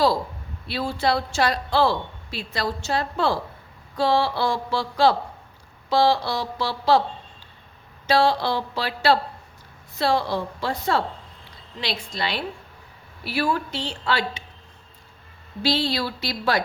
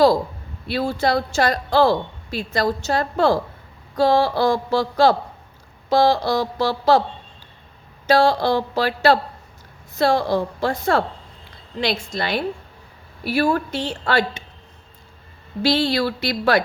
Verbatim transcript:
ओ, यूचा उच्चार अ, पीचा उच्चार प, क अ प कप, प अ प पप, ट अ प टप, स अ प सप. नेक्स्ट लाइन, यू टी अट, बी यू टी बट,